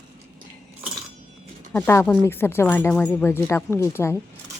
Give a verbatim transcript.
आता आपण मिक्सरच्या भांड्यामध्ये भजी टाकून घ्यायची आहे.